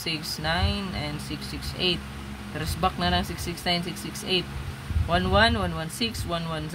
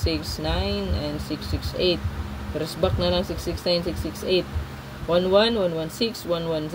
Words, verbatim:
six nine and six six eight. Press back na lang six six nine, six six eight. one one, one one six, one one